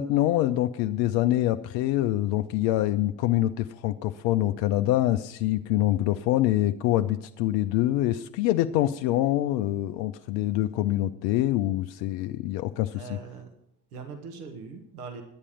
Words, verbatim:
Maintenant, donc des années après, euh, donc il y a une communauté francophone au Canada ainsi qu'une anglophone et cohabitent tous les deux. Est-ce qu'il y a des tensions euh, entre les deux communautés ou c'est il y a aucun souci? Euh, il y en a déjà eu dans les